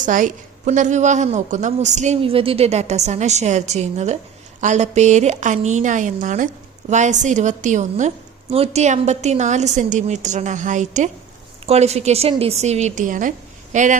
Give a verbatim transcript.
ആയി പുനർവിവാഹം നോക്കുന്ന മുസ്ലിം യുവതിയുടെ ഡാറ്റാസാണ് ഷെയർ ചെയ്യുന്നത്. ആളുടെ പേര് അനീന എന്നാണ്. വയസ്സ് ഇരുപത്തി ഒന്ന്. നൂറ്റി അമ്പത്തി നാല് സെൻറ്റിമീറ്ററാണ് height. Qualification D C V T ആണ്. ഏഴാം